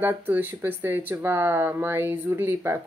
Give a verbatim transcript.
dat și peste ceva mai zurli pe acolo.